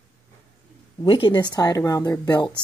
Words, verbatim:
wickedness tied around their belts.